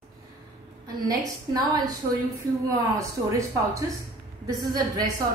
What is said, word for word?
And next, now I'll show you few uh, storage pouches. This is a dress or